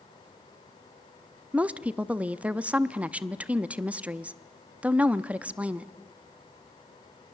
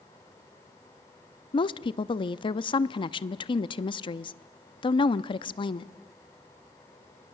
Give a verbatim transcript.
Most people believe there was some connection between the two mysteries, though no one could explain it.